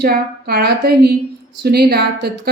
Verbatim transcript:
च्या काळातही सुनेला तत्काळ